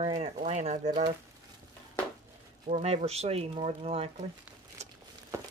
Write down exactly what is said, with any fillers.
in Atlanta that I will never see, more than likely.